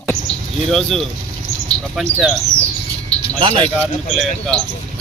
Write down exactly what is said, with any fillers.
ఈరోజు ప్రపంచ మత్స్య కార్మికుల యొక్క